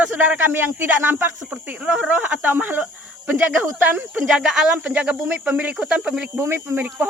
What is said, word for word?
Saudara kami yang tidak nampak seperti roh-roh atau makhluk penjaga hutan, penjaga alam, penjaga bumi, pemilik hutan, pemilik bumi, pemilik pohon.